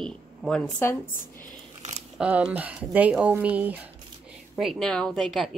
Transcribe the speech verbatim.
one cents. Um, they owe me, right now, they got